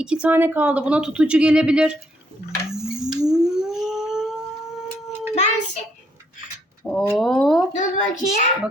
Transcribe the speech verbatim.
İki tane kaldı. Buna tutucu gelebilir. Ben Hop. Dur bakayım.